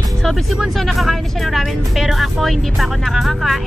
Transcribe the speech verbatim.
So, si Bunso nakakain na siya ng ramen, pero ako hindi pa ako nakakakain.